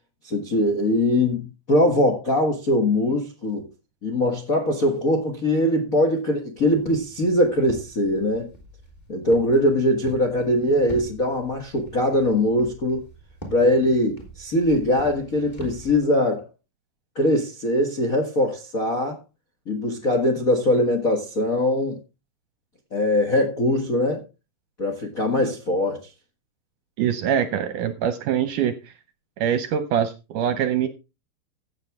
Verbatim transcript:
Você te, e provocar o seu músculo e mostrar para o seu corpo que ele pode, cre- que ele precisa crescer, né? Então, o grande objetivo da academia é esse, dar uma machucada no músculo para ele se ligar de que ele precisa crescer, se reforçar e buscar dentro da sua alimentação é, recurso, né? Para ficar mais forte. Isso, é, cara, é basicamente é isso que eu faço. A academia